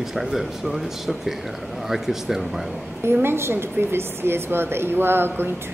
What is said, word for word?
Things like that, so it's okay. I can stand on my own. You mentioned previously as well that you are going to